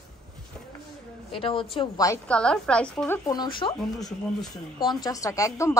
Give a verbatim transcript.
এটা হচ্ছে white colour, price পড়বে পনেরোশো পঞ্চাশ টাকা, একদম